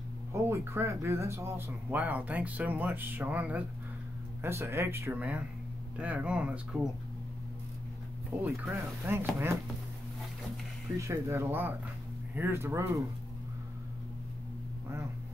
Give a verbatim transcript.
Holy crap, dude, that's awesome. Wow, thanks so much, Sean. That, that's an extra, man. Daggone, that's cool. Holy crap, thanks, man. Appreciate that a lot. Here's the robe. Wow.